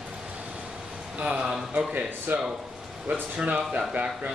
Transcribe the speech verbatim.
Um, okay, so let's turn off that background